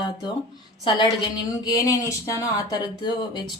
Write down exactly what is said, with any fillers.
ಅದು ಸಲಾಡ್ಗೆ ನಿಮ್ಗೆ ಏನೇನು ಇಷ್ಟನೋ ಆ ಥರದ್ದು ವೆಜ್